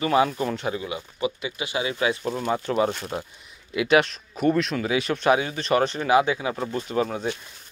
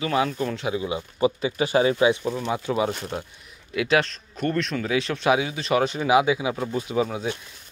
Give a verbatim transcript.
একদম আনকমন শাড়িগুলো, প্রত্যেকটা শাড়ির প্রাইস পড়বে মাত্র বারোশো টাকা। এটা খুবই সুন্দর। এইসব শাড়ি যদি সরাসরি না দেখেন আপনারা বুঝতে পারবেন না যে